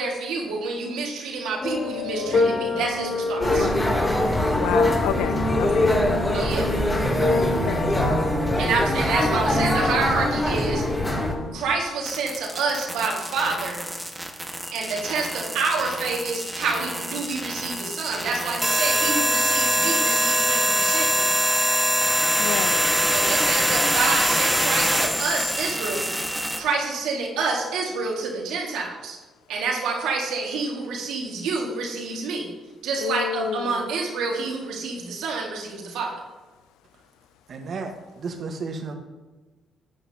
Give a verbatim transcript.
there for you, but when you mistreated my people, you mistreated me. That's his response. Wow. Okay. Yeah. And I'm saying that's why I'm saying the hierarchy is Christ was sent to us by the Father, and the test of our faith is how we do we receive the Son. That's why he said he who receives me receives him who sent him. So it says that God sent Christ to us, Israel. Christ is sending us, Israel, to the Gentiles. And that's why Christ said, he who receives you receives me. Just like among Israel, he who receives the Son receives the Father. And that dispensation of